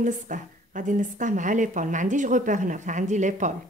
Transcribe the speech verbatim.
نلصقه غادي نلصقه مع ليبول. ما عنديش غوبير هنا، عندي ليبول.